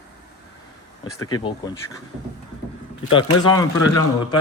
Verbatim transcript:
Ось такий балкончик. І так, ми з вами переглянули